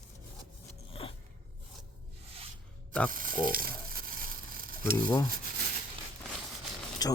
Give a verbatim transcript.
닦고, 그리고